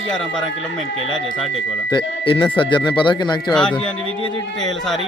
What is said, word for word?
ਗਿਆਰਾਂ ਬਾਰਾਂ ਕਿਲੋ ਮਿਣ ਕੇ ਲੈ ਜੇ ਸਾਡੇ ਕੋਲ। ਤੇ ਇਹਨੇ ਸੱਜਰ ਨੇ ਪਤਾ ਕਿੰਨਾ ਚਵਾਇਆ? ਹਾਂਜੀ ਹਾਂਜੀ ਵੀਡੀਓ ਦੀ ਡਿਟੇਲ ਸਾਰੀ